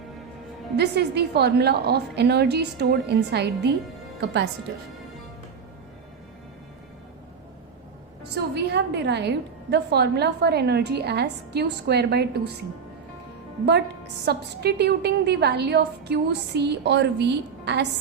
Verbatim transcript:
This is the formula of energy stored inside the capacitor. So we have derived the formula for energy as Q square by two C. But substituting the value of Q, C or V as